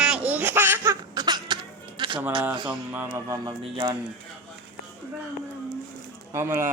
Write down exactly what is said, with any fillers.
อีกสมราสมมาบำบัดนิยันทำอะไร